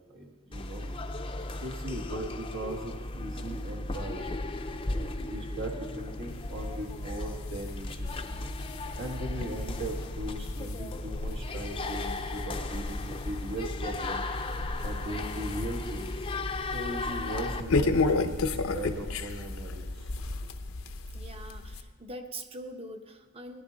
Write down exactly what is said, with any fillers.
You see, but because it's easy and practical, you start depending on it more than you should. And then you end up to spending too much time paying without dealing with the real problem or doing the real thing. So it's wise Make it more like defi- like, like tr- Yeah, that's true, dude. And